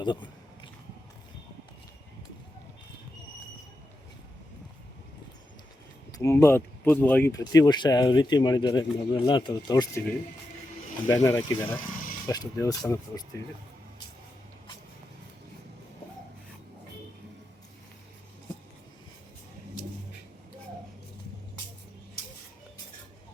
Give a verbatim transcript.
അതും ತುಂಬ ಅದ್ಭುತವಾಗಿ ಪ್ರತಿ ವರ್ಷ ಯಾವ ರೀತಿ ಮಾಡಿದ್ದಾರೆ ಅನ್ನೋದನ್ನೆಲ್ಲ ತೋರಿಸ್ತೀವಿ. ಬ್ಯಾನರ್ ಹಾಕಿದ್ದಾರೆ. ಫಸ್ಟ್ ದೇವಸ್ಥಾನ ತೋರಿಸ್ತೀವಿ.